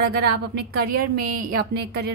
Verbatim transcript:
अगर आप अपने करियर में या अपने करियर